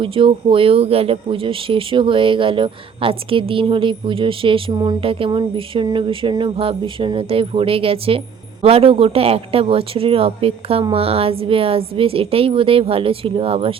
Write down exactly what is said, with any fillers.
পুজো হয়েও গেল, পুজো শেষও হয়ে গেল। আজকের দিন হলেই পুজো শেষ। মনটা কেমন বিষণ্ণ বিষণ্ণ ভাব, বিষণ্ণতায় ভরে গেছে। আবারও গোটা একটা বছরের অপেক্ষা, মা আসবে আসবে এটাই বোধহয় ভালো ছিল। আবার